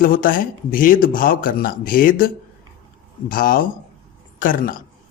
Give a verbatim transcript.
होता है भेदभाव करना, भेद भाव करना।